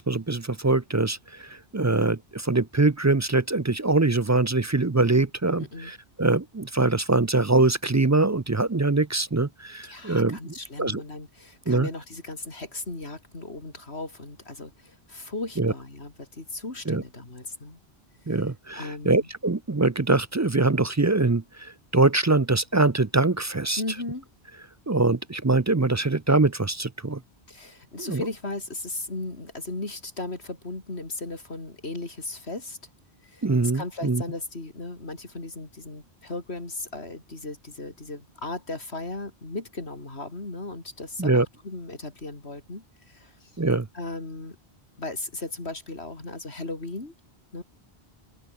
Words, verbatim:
so 'n bisschen verfolgt das, äh, von den Pilgrims letztendlich auch nicht so wahnsinnig viele überlebt haben, Mhm. äh, weil das war 'n sehr raues Klima und die hatten ja nix, ne? Ja, Ähm, ganz schlimm. also Und dann kamen ja ne? noch diese ganzen Hexenjagden obendrauf und also Ja, furchtbar, ja, wa die ja, Zustände damals, ne? ja. Ja, Ähm, ich habe mal gedacht, wir haben doch hier in Deutschland das Erntedankfest mhm. und ich meinte immer, das hätte damit was zu tun. Soviel ich weiß, ist es n also nicht damit verbunden im Sinne von ähnliches Fest. Es Mhm, kann vielleicht sein, mhm, dass die ne, manche von diesen diesen Pilgrims, äh, diese diese diese Art der Feier mitgenommen haben, ne, und das dann ja, auch drüben etablieren wollten. ja, Ähm, weil es ist ja zum Beispiel auch, ne, also Halloween, ne?